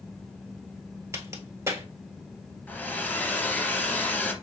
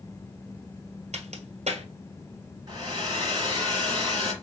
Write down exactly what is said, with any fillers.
(no speech)